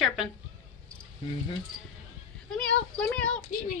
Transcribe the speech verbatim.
chirping. Mm-hmm. Let me out. Let me out. Eat me.